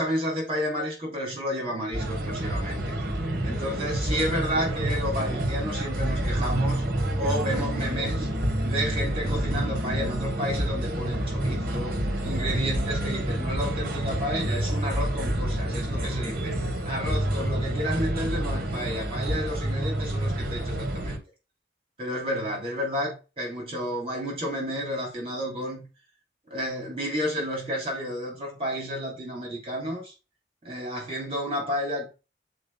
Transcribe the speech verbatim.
También se hace paella de marisco, pero solo lleva marisco exclusivamente. Entonces sí es verdad que los valencianos siempre nos quejamos o vemos memes de gente cocinando paella en otros países donde ponen chorizo, ingredientes que dices, no es la auténtica paella, es un arroz con cosas, es lo que se dice. Arroz con lo que quieras meterle no es paella, paella de los ingredientes son los que te he dicho exactamente. Pero es verdad, es verdad que hay mucho, hay mucho meme relacionado con eh, vídeos en los que han salido de otros países latinoamericanos eh, haciendo una paella